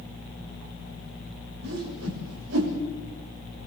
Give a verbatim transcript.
(no speech)